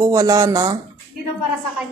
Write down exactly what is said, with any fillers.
Wala na. Dito para sa kanya.